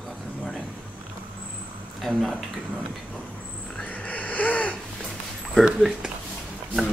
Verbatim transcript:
o'clock in the morning. I'm not good morning people. Perfect.